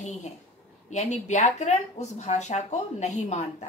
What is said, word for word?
नहीं है, यानी व्याकरण उस भाषा को नहीं मानता।